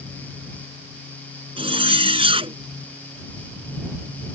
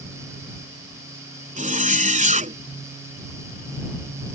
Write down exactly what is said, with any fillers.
(no speech)